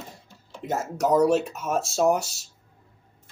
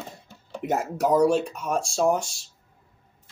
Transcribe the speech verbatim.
We got garlic hot sauce.